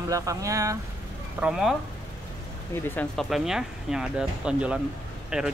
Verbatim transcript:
Belakangnya tromol. Ini desain stop lampnya yang ada tonjolan